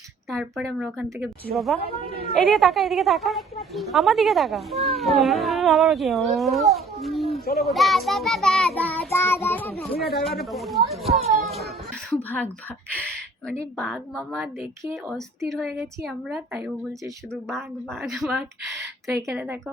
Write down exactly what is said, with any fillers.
তারপরে আমরা ওখান থেকে বাবা এদিকে তাকা এদিকে তাকা আমার দিকে তাকা আমার কি ভাগ ভাগ মানে বাঘ মামা দেখে অস্থির হয়ে গেছি আমরা, তাই ও বলছে শুধু বাঘ বাঘ বাঘ। তো এখানে দেখো